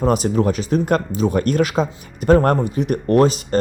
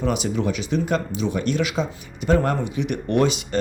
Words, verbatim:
Про нас є друга частинка, друга іграшка. Тепер ми маємо відкрити ось